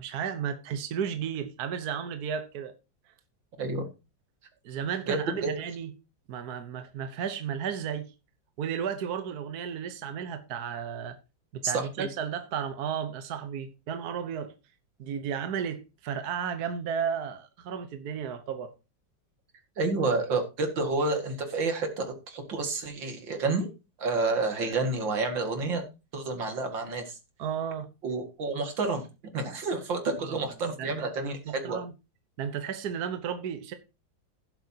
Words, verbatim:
مش عارف، ما تحسلوش جيل، عامل زي عمرو دياب كده. ايوه زمان كان بجد عامل بجد. اغاني ما ما ما ما فيهاش ملهاش زي. ودلوقتي برضو الاغنيه اللي لسه عاملها بتاع بتاع صاحبي. المسلسل ده بتاع اه صاحبي، يا نهار ابيض. دي دي عملت فرقعه جامده، خربت الدنيا يعتبر. ايوه بجد، هو انت في اي حته تحطه بس يغني آه هيغني وهيعمل اغنيه تفضل معلقه مع الناس. اه و- ومحترم الفوق ده كله محترم، ده بيعمل انت اغاني حلوه. محترم. ده انت تحس ان ده متربي ست.